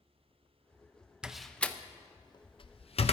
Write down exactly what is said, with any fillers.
(no speech)